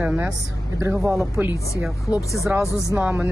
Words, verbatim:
ДСНС відреагувала поліція. Хлопці зразу з нами.